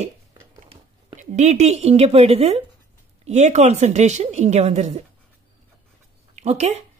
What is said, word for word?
dt இங்க போயிடுது, A concentration இங்க வந்துருது. ஓகே,